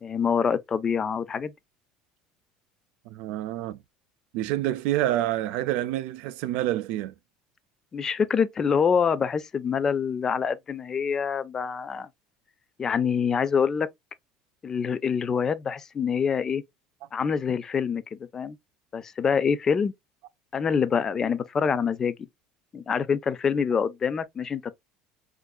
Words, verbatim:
آآ ما وراء الطبيعة والحاجات دي. آه، بيشدّك فيها الحاجات العلمية دي بتحس بملل فيها. مش فكرة اللي هو باحس بملل على قد ما هي ب يعني عايز أقول لك ال الروايات باحس إن هي إيه، عاملة زي الفيلم كده فاهم، بس بقى إيه فيلم أنا اللي ب يعني باتفرّج على مزاجي، عارف أنت الفيلم بيبقى قدّامك ماشي أنت